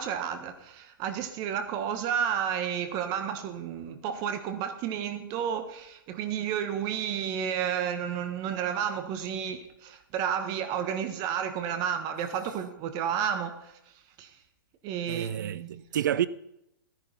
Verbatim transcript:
cioè a, a gestire la cosa e con la mamma su, un po' fuori combattimento, e quindi io e lui eh, non, non eravamo così bravi a organizzare come la mamma, abbiamo fatto quel che potevamo. E... Eh, ti capisco.